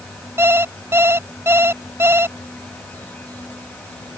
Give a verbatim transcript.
(no speech)